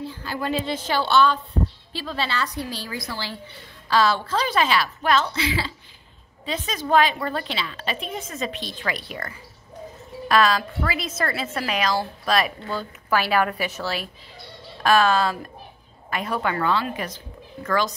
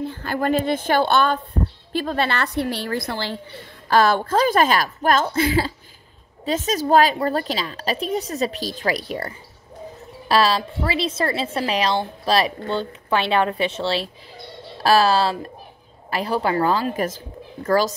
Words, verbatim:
I wanted to show off, people have been asking me recently uh, what colors I have. Well, this is what we're looking at. I think this is a peach right here. Uh, pretty certain it's a male, but we'll find out officially. Um, I hope I'm wrong, because girls